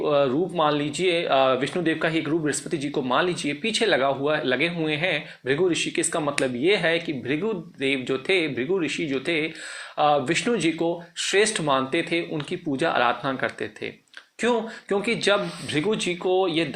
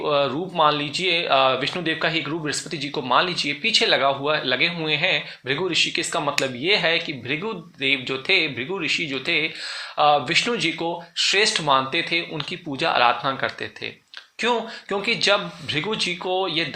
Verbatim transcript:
रूप मान लीजिए, विष्णुदेव का ही एक रूप बृहस्पति जी को मान लीजिए पीछे लगा हुआ लगे हुए हैं भृगु ऋषि के। इसका मतलब ये है कि भृगुदेव जो थे, भृगु ऋषि जो थे, विष्णु जी को श्रेष्ठ मानते थे, उनकी पूजा आराधना करते थे। क्यों? क्योंकि जब भृगु जी को ये